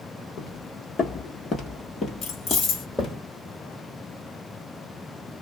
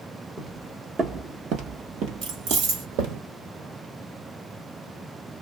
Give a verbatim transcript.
(no speech)